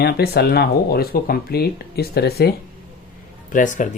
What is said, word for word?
यहाँ पे सलना हो और इसको कंप्लीट इस तरह से प्रेस कर दिया।